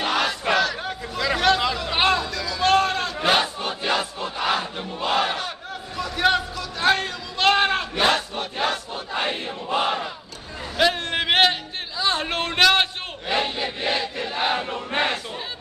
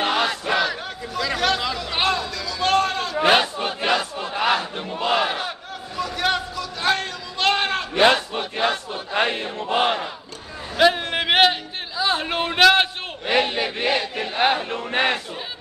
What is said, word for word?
لكن امبارح والنهارده عهد مبارك. يسقط يسقط عهد مبارك. يسقط يسقط أي مبارك. يسقط يسقط أي مبارك. اللي بيقتل أهله وناسه. اللي بيقتل أهله وناسه.